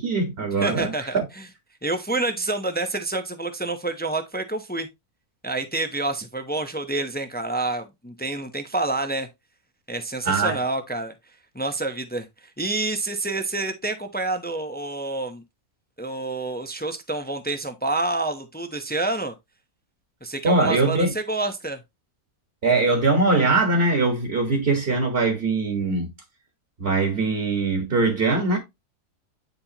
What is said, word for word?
Ih, agora. Eu fui na edição da, dessa edição que você falou que você não foi de John Rock, foi a que eu fui. Aí teve, ó, foi bom o show deles, hein, cara? Ah, não tem, não tem que falar, né? É Ah, sensacional, cara. Nossa vida. E você tem acompanhado o- o- os shows que tão, vão ter em São Paulo, tudo esse ano? Eu sei que ó, algumas eu bandas dei, você gosta. é, eu dei uma olhada, né? Eu, eu vi que esse ano vai vir, vai vir Pearl Jam, né?